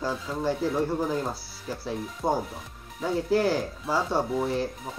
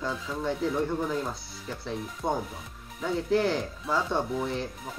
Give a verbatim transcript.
考えてロイフグを投げます。逆サイにポンと投げて、まあ、あとは防衛、まあ、